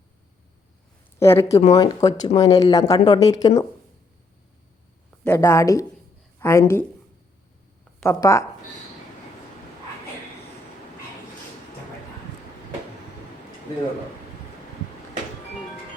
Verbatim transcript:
Eric മോൻ കൊച്ചുമോൻ എല്ലാം കണ്ടുകൊണ്ടിരിക്കുന്നു. Daddy, anti, പപ്പ.